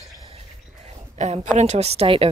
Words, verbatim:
um, put into a state of